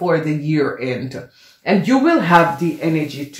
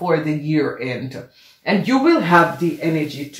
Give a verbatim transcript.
for the year end. And you will have the energy to